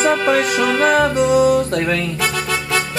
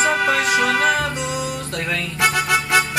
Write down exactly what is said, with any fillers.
apaixonados. Daí vem